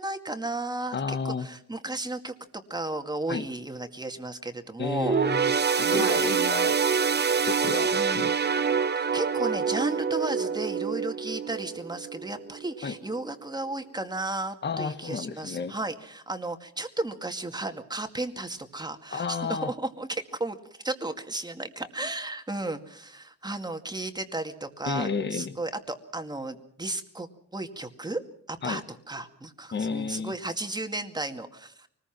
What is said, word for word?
ないかな。あ結構あ。昔の曲とかが多はい。いような気がしますけれどえも。え、どんはい。どんな曲がお好きですか？結構ね、ジャンル問わずで色々聴いたりしてますけど、やっぱりはい。洋楽が多いかなとああ、いう気そうなんがします。ですね。はい。あの、ちょっと昔は、あの、カーペンターズとか、ああ。の、結構むちょっと昔じゃないか。うん。あの、聴いてたりとええか、ええええ。すごい、あと、あの、ディスコっぽい曲、アはい。パーとか、なんか、うすうん、すごいーん。はちじゅうねんだいの